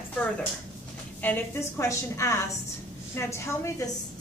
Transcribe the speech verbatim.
further. And if this question asked, now tell me this